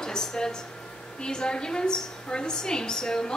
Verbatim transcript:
Just that these arguments are the same, so